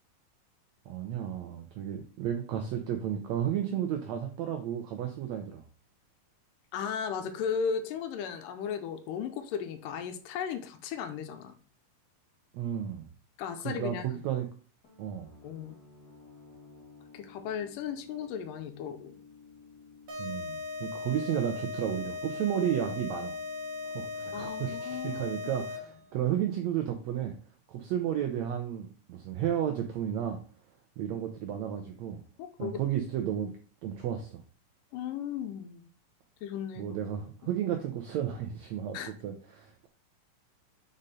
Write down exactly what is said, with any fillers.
아니야. 저기 외국 갔을 때 보니까 흑인 친구들 다 삭발하고 가발 쓰고 다니더라. 아, 맞아. 그 친구들은 아무래도 너무 곱슬이니까 아예 스타일링 자체가 안 되잖아. 음. 그러니까 아싸리 그러니까 거기 그냥 가니까 어, 어, 그렇게 가발 쓰는 친구들이 많이 있더라고. 어. 그러니까 거기 있으니까 난 좋더라고. 이제 곱슬머리 약이 많아. 거기 아, 가니까 그런 흑인 친구들 덕분에 곱슬머리에 대한 무슨 헤어 제품이나 뭐 이런 것들이 많아가지고 어, 난 그러게. 거기 있을 때 너무 너무 좋았어. 음, 되게 좋네. 뭐 내가 흑인 같은 곱슬은 아니지만 어쨌든